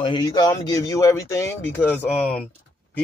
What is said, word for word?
Here you go. I'm gonna give you everything because um